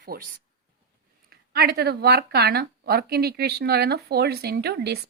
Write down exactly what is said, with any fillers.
Force. അടുത്തത് വർക്കാണ്. വർക്കിൻ്റെ ഇക്വേഷൻ എന്ന് പറയുന്നത് ഫോഴ്സ് ഇൻറ്റു ഡിസ്